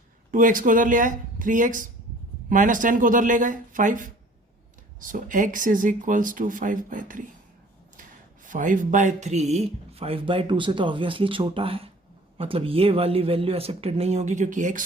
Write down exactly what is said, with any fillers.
To x को उधर ले आए थ्री एक्स, माइनस टेन को उधर ले गए five, so x is equals to five by three. Five by three five by two से तो ऑब्वियसली छोटा है, मतलब ये वाली वैल्यू एक्सेप्टेड नहीं होगी क्योंकि x